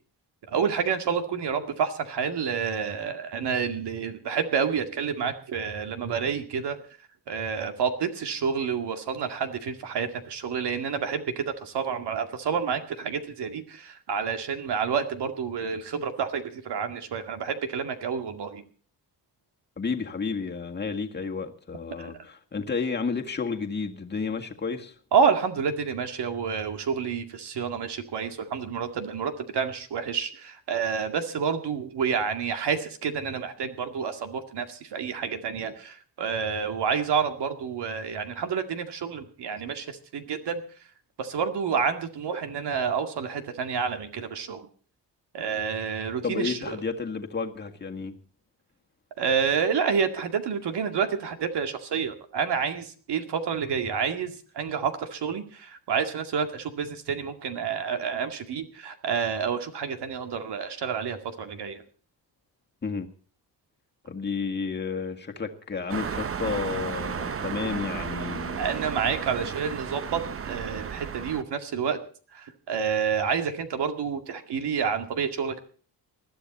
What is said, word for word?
اول حاجه ان شاء الله تكون يا رب في احسن حال. آه، انا اللي بحب قوي اتكلم معاك في لما برايق كده، آه، في ابديتس الشغل ووصلنا لحد فين في حياتنا في الشغل، لان انا بحب كده اتصابر مع اتصابر معاك في الحاجات اللي زي دي، علشان مع الوقت برضو الخبره بتاعتك بتفرق عني شويه، فانا بحب كلامك قوي والله. حبيبي حبيبي، انا ليك اي وقت. آه، انت ايه عامل ايه في الشغل الجديد؟ الدنيا ماشيه كويس؟ اه الحمد لله الدنيا ماشيه، و- وشغلي في الصيانه ماشي كويس، والحمد لله المرتب المرتب بتاعي مش وحش. آه بس برضو ويعني حاسس كده ان انا محتاج برضو اسبورت نفسي في اي حاجه تانية. آه وعايز اعرف برضو، آه يعني الحمد لله الدنيا في الشغل يعني ماشيه ستريت جدا، بس برضو عندي طموح ان انا اوصل لحته تانية اعلى من كده في الشغل. آه طب روتين ايه الشغل. التحديات اللي بتواجهك يعني؟ آه لا، هي التحديات اللي بتواجهني دلوقتي تحديات شخصيه. انا عايز ايه الفتره اللي جايه؟ عايز انجح اكتر في شغلي، وعايز في نفس الوقت اشوف بيزنس تاني ممكن أ- أ- امشي فيه، آه او اشوف حاجه تانية اقدر اشتغل عليها الفتره اللي جايه. مهم. طب دي آه، شكلك عامل خطه تمام يعني. انا معاك علشان نظبط آه الحته دي، وفي نفس الوقت آه عايزك انت برضو تحكي لي عن طبيعه شغلك